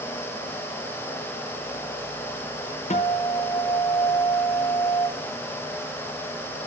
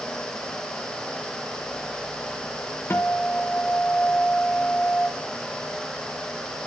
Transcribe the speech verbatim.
(no speech)